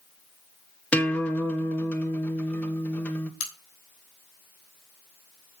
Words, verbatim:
(no speech)